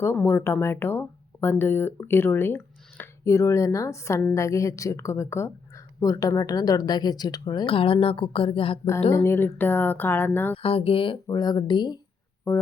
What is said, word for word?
ಮೂರು ಟೊಮ್ಯಾಟೊ, ಒಂದು ಈರುಳ್ಳಿ ಈರುಳ್ಳಿನ ಸಣ್ಣದಾಗಿ ಹೆಚ್ಚಿ ಇಟ್ಕೋಬೇಕು. ಮೂರು ಟೊಮೆಟೊನ ದೊಡ್ಡದಾಗಿ ಹೆಚ್ಚಿಟ್ಕೊಳ್ಳಿ. ಕಾಳನ್ನ ಕುಕ್ಕರ್ಗೆ ಹಾಕ್ಬಿಟ್ಟು ನೆನೆಲಿಟ್ಟ ಕಾಳನ್ನ ಹಾಗೆ ಉಳ್ಳಾಗಡ್ಡಿ